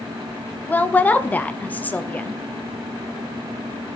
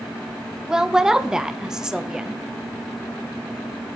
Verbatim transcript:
Well, what of that? Asked Sylvia.